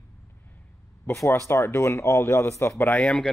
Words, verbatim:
before I start doing all the other stuff. But I am gonna